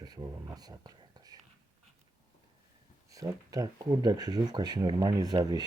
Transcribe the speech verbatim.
Słowo masakra jakaś. Co ta kurde krzyżówka się normalnie zawiesi?